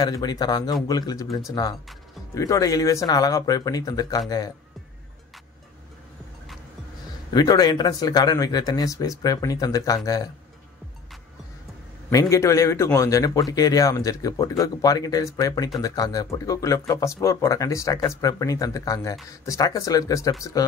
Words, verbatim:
Arrange பண்ணி தராங்க. உங்களுக்கு எலிஜிபிள் இருந்துச்சுன்னா வீட்டோட எலிவேஷன் அழகா ப்ரொவைட் பண்ணி தந்திருக்காங்க. வீட்டோட என்ட்ரன்ஸ்ல கார்டன் வைக்கிற தனியா ஸ்பேஸ் ப்ரொவைட் பண்ணி தந்திருக்காங்க. மெயின் கேட் வழியா வீட்டுக்குள்ள வந்து போர்டிகோ ஏரியா அமைஞ்சிருக்கு. போர்டிகோக்கு பார்க்கிங் டைல்ஸ் ப்ரொவைட் பண்ணி தந்திருக்காங்க. போர்டிகோக்கு லெஃப்ட்ல ஃபர்ஸ்ட் ஃப்ளோர் போற கண்டி ஸ்டாக்கர்ஸ் ப்ரொவைட் பண்ணி தந்திருக்காங்க. இந்த ஸ்டாக்கர்ஸ்ல இருக்க ஸ்டெப்ஸ்க்கு